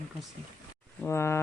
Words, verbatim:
Wow.